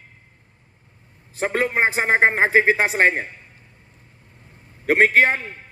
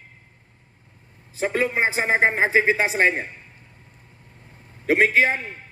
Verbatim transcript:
sebelum melaksanakan aktivitas lainnya. Demikian